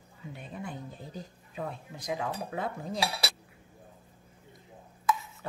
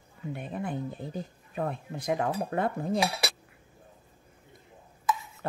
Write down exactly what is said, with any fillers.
Mình để cái này vậy đi. Rồi mình sẽ đổ một lớp nữa nha.